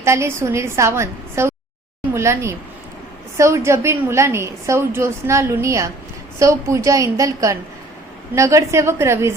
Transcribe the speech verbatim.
मिताली सुनील सावंत, सौ मुलानी, सौ जबीन मुलानी, सौ ज्योत्स्ना लुनिया, सौ पूजा इंदलकर, नगरसेवक रवी